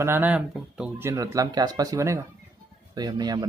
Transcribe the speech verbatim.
बनाना है हमको, तो उज्जैन रतलाम के आसपास ही बनेगा, तो ये हमने यहाँ